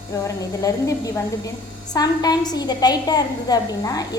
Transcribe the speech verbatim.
பாருங்கள் இதிலேருந்து இப்படி வந்து இப்படி சம்டைம்ஸ் இது டைட்டாக இருந்தது அப்படின்னா